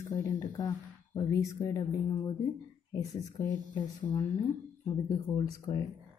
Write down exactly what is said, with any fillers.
ஸ்கொயர்டுன்னு இருக்கா. இப்போ we squared அப்படிங்கும்போது எஸ் ஸ்கொயர்ட் ப்ளஸ் ஒன்று அதுக்கு ஹோல் ஸ்கொயர்